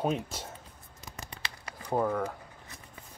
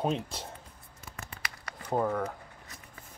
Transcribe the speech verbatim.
point for